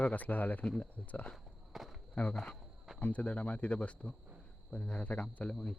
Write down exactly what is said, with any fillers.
कसला झाला संध्याकाळचा. हे बघा आमचा दडा मला तिथे बसतो, पण घराचं काम चाललं म्हणून